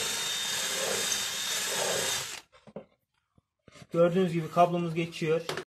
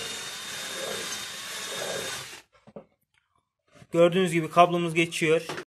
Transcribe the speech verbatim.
Gördüğünüz gibi kablomuz geçiyor.